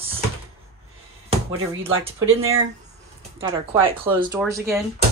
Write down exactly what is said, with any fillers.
whatever you'd like to put in there. Got our quiet closed doors again.